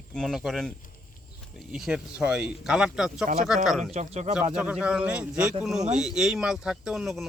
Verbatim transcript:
মনে করেন ইসের ছয় কালারটা চকচকার কারণে চকচকা কারণে যে কোনো এই মাল থাকতে অন্য কোনো